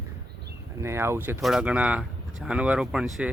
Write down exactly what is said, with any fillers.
અને આવું છે થોડા ઘણા જાનવરો પણ છે.